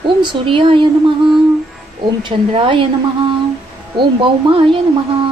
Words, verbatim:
ओम सूर्याय नमः, ओम चंद्राय नमः, ओम भौमाय नमः.